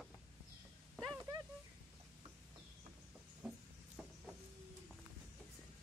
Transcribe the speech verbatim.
There, there, there.